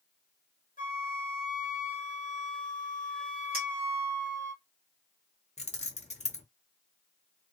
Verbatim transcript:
(no speech)